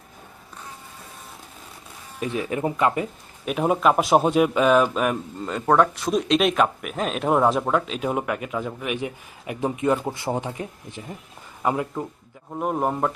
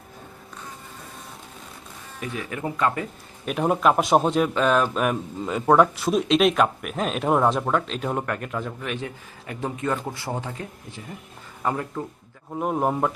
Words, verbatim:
এই যে এরকম কাপে, এটা হলো কাপা সহ যে প্রোডাক্ট, শুধু এটাই কাপে। হ্যাঁ, এটা হলো রাজা প্রোডাক্ট, এটা হলো প্যাকেট রাজা প্রোডাক্ট। এই যে একদম কিউআর কোড সহ থাকে। এই যে হ্যাঁ, আমরা একটু হলো লম্বা